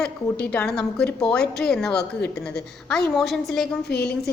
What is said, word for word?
കൂട്ടിയിട്ടാണ് നമുക്കൊരു പോയട്രി എന്ന വാക്ക് കിട്ടുന്നത്. ആ ഇമോഷൻസിലേക്കും ഫീലിങ്സിലേക്കും